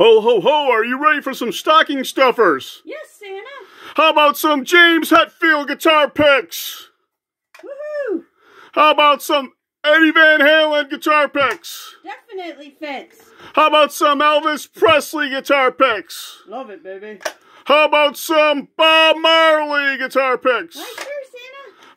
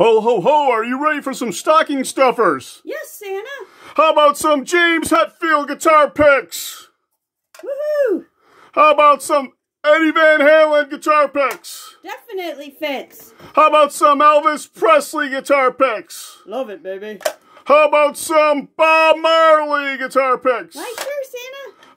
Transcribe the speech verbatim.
Ho, ho, ho, are you ready for some stocking stuffers? Yes, Santa. How about some James Hetfield guitar picks? Woohoo! How about some Eddie Van Halen guitar picks? Definitely fits. How about some Elvis Presley guitar picks? Love it, baby. How about some Bob Marley guitar picks? Right here, Santa.